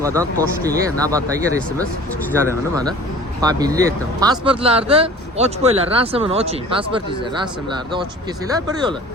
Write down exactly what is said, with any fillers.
Moskvadan Toshkentga navbatdagi reysimiz chiqish jarayoni mana. Pabilyetim. Pasportlarni ochib qo'yinglar, rasmini oching. Pasportingizni, rasmlarni ochib kelsanglar bir yo'li.